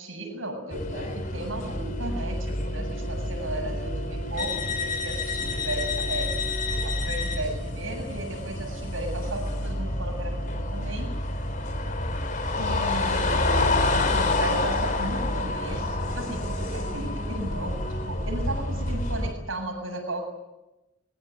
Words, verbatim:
sigam, tem uma luta, né, tipo, nessa semana do Pipoco, que assistiu o Breaking Bad primeiro, e aí depois assistiu o Better Call Saul, que todo mundo falou que era muito bom também. E tipo assim, ele não estava conseguindo conectar uma coisa com a